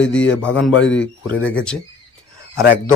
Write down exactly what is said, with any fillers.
দিয়ে বাগান বাড়ি করে রেখেছে আর একদম